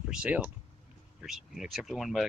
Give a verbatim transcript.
for sale. There's, except for the one by